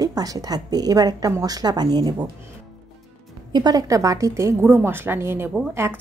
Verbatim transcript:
পাশে থাকবে। এবার একটা মশলা বানিয়ে নেব। এবার একটা বাটিতে গুঁড়ো মশলা নিয়ে নেব। এক